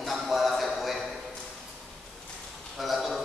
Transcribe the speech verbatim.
una cuadra hacia el oeste. Relator